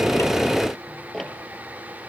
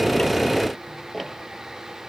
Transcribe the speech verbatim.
(no speech)